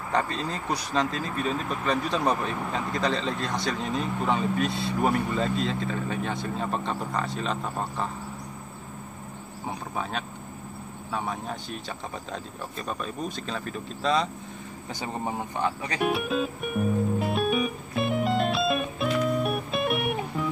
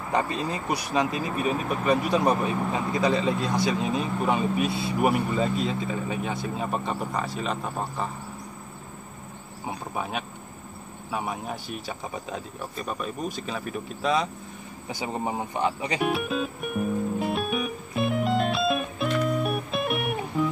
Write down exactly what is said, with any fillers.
Tapi ini khusus nanti ini video ini berkelanjutan Bapak Ibu. Nanti kita lihat lagi hasilnya ini kurang lebih dua minggu lagi ya. Kita lihat lagi hasilnya apakah berhasil atau apakah memperbanyak namanya si cakapat tadi. Oke Bapak Ibu, sekian video kita dan semoga bermanfaat. Oke.